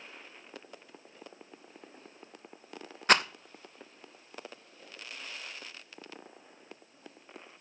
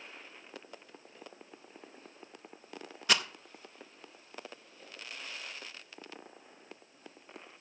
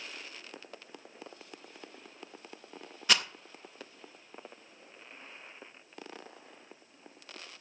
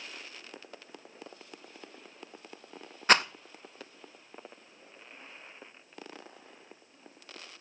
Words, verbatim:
(no speech)